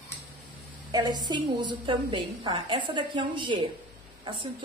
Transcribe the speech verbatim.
Ela é sem uso também, tá? Essa daqui é um G. A cintura